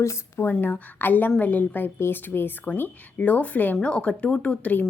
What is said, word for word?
full spoon అల్లం వెల్లుల్లిపాయ paste వేసుకొని లో ఫ్లేమ్లో ఒక టూ టు త్రీ